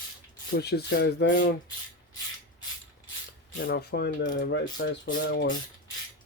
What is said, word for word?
push these guys down, and I'll find the right size for that one.